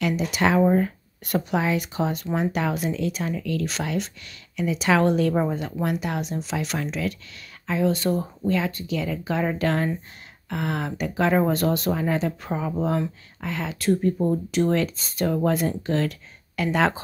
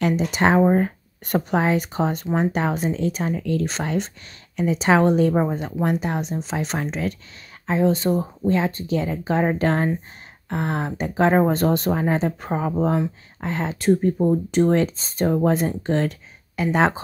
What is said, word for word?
and the tower supplies cost one thousand eight hundred eighty-five dollars, and the tower labor was at one thousand five hundred dollars. I also, we had to get a gutter done. Um, the gutter was also another problem. I had two people do it, so it wasn't good, and that